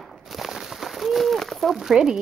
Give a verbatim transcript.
So pretty.